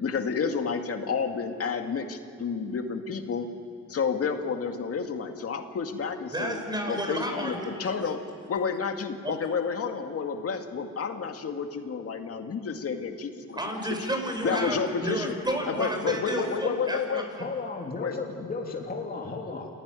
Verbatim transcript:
because the Israelites have all been admixed through different people. So therefore, there's no Israelites. So I push back and say that's not what I'm on the paternal. Wait, wait, not you. Okay, wait, wait, hold on. Wait, wait, bless. Well, I'm not sure what you're doing right now. You just said that Jesus. I'm just showing you that was your position. Wait, wait, wait, wait, wait, wait, wait, wait, hold on, Joseph, Joseph, hold on, hold on.